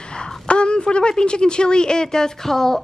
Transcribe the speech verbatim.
Um, for the white bean chicken chili, it does call